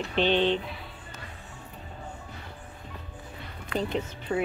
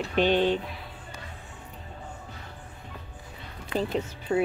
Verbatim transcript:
big. I think it's pretty.